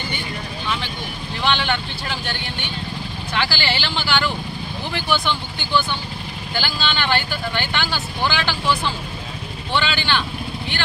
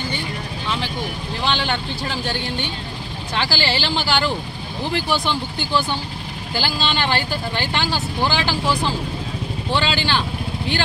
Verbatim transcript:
ఆమెకు నివాళులు అర్పించడం జరిగింది. చాకలి ఐలమ్మ గారు భూమి కోసం, భుక్తి కోసం, తెలంగాణ రైత రైతాంగ పోరాటం కోసం పోరాడిన